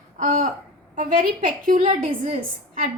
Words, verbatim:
uh, a very peculiar disease had